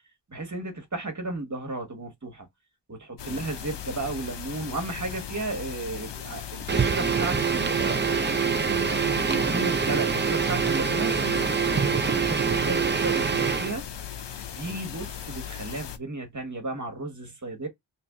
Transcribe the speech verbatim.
بحيث ان انت تفتحها كده من ظهرها تبقى مفتوحه، وتحط لها زبده بقى وليمون، واهم حاجه فيها آه، الفكره بتاعت دي. بص بتخليها في دنيا تانية بقى مع الرز الصيادية.